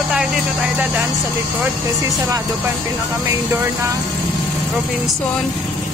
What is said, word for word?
Tayo dito tayo dadaan sa likod kasi sarado pa yung pinaka main door ng Robinson.